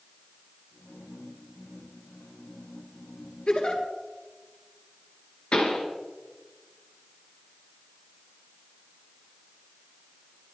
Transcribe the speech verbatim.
(no speech)